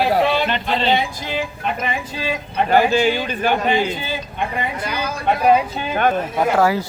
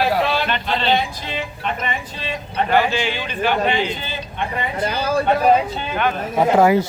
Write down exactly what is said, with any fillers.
अठराऐंशी अठराऐंशी अठराऐंशी अठराऐंशी अठराऐंशी अठराऐंशी